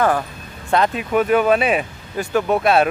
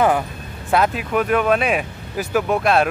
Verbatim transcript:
साथी खोज्यो भने यस्तो बोकाहरू